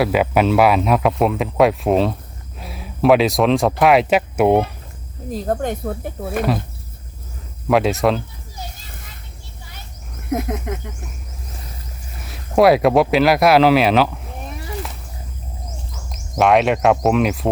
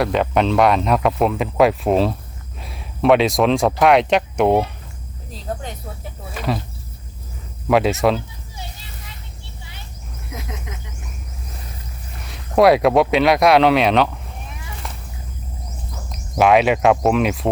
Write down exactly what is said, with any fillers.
แบบบ้านๆนะครับผมเป็นควายฝูงบ่ได้สนสะพายจักตัวนี่ก็บ่ได้สนจักตัวเลยบ่ได้สนควายก็บ่เป็นราคาเนาะแม่เนาะหลายเลยครับผมนี่